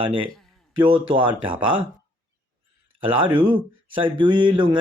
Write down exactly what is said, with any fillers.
နဲ့ပြောသွားတာပါအလားတူစိုက်ပျိုးရေးလုပ်ငန်း